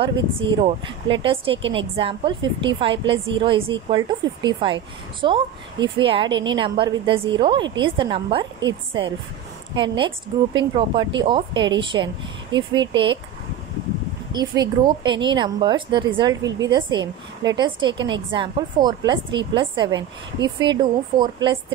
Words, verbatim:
or with zero. Let us take an example. fifty-five plus zero is equal to fifty-five. So if we add any number with the zero, it is the number itself. And next, grouping property of addition. If we take If we group any numbers, the result will be the same. Let us take an example. four plus three plus seven. If we do four plus three